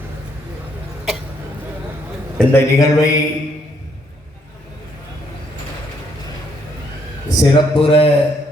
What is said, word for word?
இந்த நிகழ்வை சிறப்புற